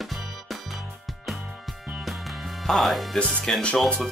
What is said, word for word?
Hi, this is Ken Schultz with